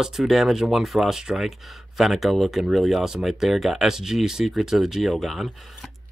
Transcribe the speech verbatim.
two damage and one Frost Strike. Fenneca looking really awesome right there. Got S G, Secret to the Geogon.